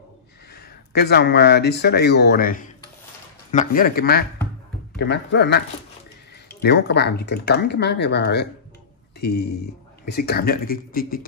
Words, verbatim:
Cái dòng uh, Desert Eagle này nặng nhất là cái mác. Cái mác rất là nặng. Nếu mà các bạn chỉ cần cắm cái mác này vào đấy thì mình sẽ cảm nhận được cái, cái, cái,